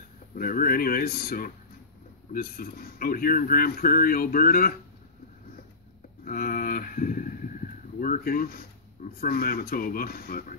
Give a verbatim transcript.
whatever. Anyways, so I'm just out here in Grande Prairie, Alberta, uh, working. I'm from Manitoba, but I